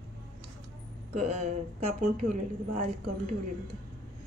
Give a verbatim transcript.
क कापून ठेवलेलं होतं, बारीक करून ठेवलेलं होतं.